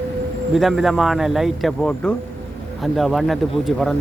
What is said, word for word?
விதம் விதமான லைட்டை போட்டு அந்த வண்ணத்து பூச்சி பறந்து